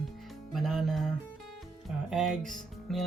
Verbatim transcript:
banana, uh, eggs, milk.